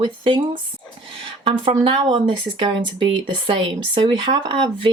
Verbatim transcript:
with things. And from now on this is going to be the same. So we have our V